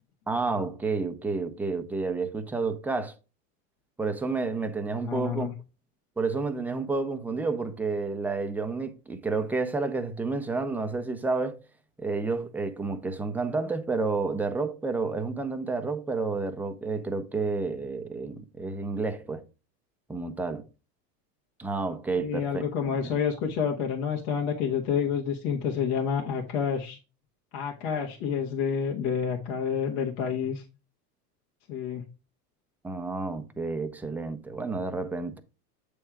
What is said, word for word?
Ah, ok, ok, ok, ok, había escuchado Cash. Por eso me, me tenías un No, poco, no, no. con- por eso me tenías un poco confundido, porque la de John Nick, y creo que esa es la que te estoy mencionando, no sé si sabes, ellos eh, como que son cantantes, pero de rock, pero es un cantante de rock, pero de rock eh, creo que eh, es inglés, pues, como tal. Ah, ok, Y algo perfecto. como eso había escuchado, pero no, esta banda que yo te digo es distinta, se llama Akash. Akash, y es de, de acá de- del país. Sí. Ah, ok, excelente. Bueno, de repente.